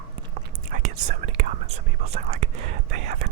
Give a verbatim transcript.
I get so many comments of people saying like they haven't